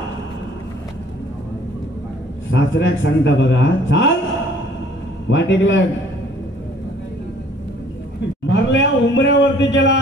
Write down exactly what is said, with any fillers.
सासऱ्याक सांगता बघा, चाल वाटेकला भरल्या उंबऱ्यावरती केला.